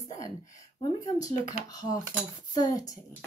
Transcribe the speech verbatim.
Then when we come to look at half of thirty,